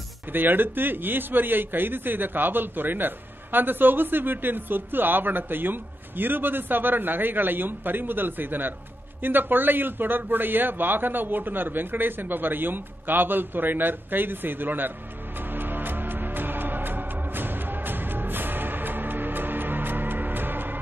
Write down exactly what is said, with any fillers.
இதையடுத்து ஈஸ்வரியை கைது செய்த காவல்துறையினர் அந்த சொகுசு வீட்டின் சொத்து ஆவணத்தையும் இருபது சவர நகைகளையும் பறிமுதல் செய்தனர். இந்த கொள்ளையில் தொடர்புடைய வாகன ஓட்டுநர் வெங்கடேஷ் என்பவரையும் காவல்துறையினர் கைது செய்துள்ளனர்.